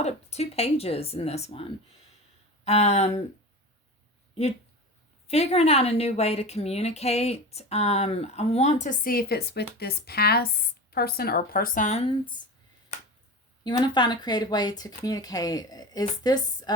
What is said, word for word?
of two pages in this one. Um, you're figuring out a new way to communicate. Um, I want to see if it's with this past person or persons. You want to find a creative way to communicate. Is this